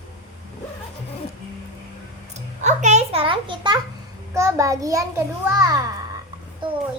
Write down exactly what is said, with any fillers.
Oke, sekarang kita ke bagian kedua. Tuh,